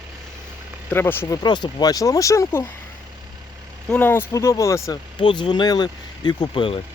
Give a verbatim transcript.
Треба, щоб ви просто побачили машинку, вона вам сподобалася, подзвонили і купили.